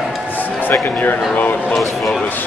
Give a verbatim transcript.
Second year in a row, a close vote was